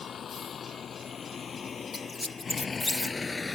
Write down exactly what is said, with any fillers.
(no speech)